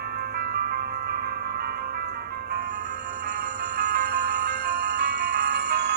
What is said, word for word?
(no speech)